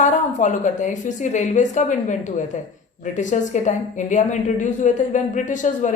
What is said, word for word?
सारा हम फॉलो करते हैं। इफ यू सी रेलवेज कब इन्वेंट हुए थे? ब्रिटिशर्स के टाइम। इंडिया में इंट्रोड्यूस हुए थे व्हेन ब्रिटिशर्स वर